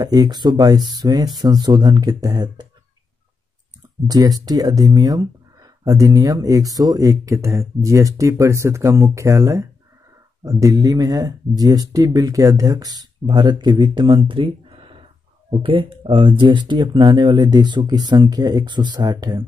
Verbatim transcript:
एक सौ बाईसवें संशोधन के तहत, जीएसटी अधिनियम अधिनियम एक सौ एक के तहत। जीएसटी परिषद का मुख्यालय दिल्ली में है। जीएसटी बिल के अध्यक्ष भारत के वित्त मंत्री। ओके, जीएसटी अपनाने वाले देशों की संख्या एक सौ साठ है।